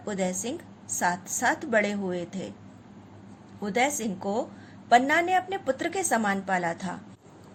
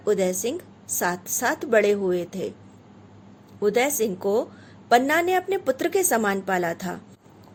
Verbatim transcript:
उदय सिंह साथ साथ बड़े हुए थे। उदय सिंह को पन्ना ने अपने पुत्र के समान पाला था।